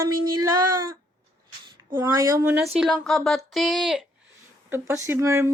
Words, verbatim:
Kami nila. Kung ayaw mo na silang kabati. Ito pa si Mermaid.